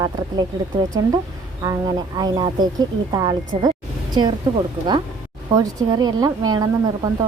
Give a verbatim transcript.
പാത്രത്തിലേക്ക് എടുത്തു വെച്ചിട്ടുണ്ട്. അങ്ങനെ അതിനകത്തേക്ക് ഈ താളിച്ചത് ചേർത്ത് കൊടുക്കുക. ഒഴിച്ചു കറിയെല്ലാം വേണമെന്ന് നിർബന്ധം